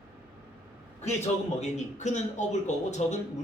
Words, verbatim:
그의 적은 뭐겠니? 그는 업을 거고 적은